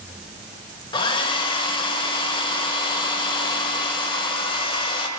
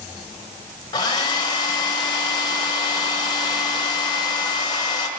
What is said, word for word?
(no speech)